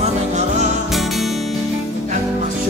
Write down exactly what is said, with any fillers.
Negara dan masuk